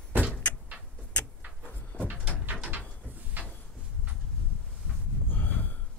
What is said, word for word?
(no speech)